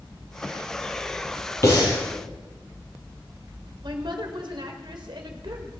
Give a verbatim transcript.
My mother was an actress and a good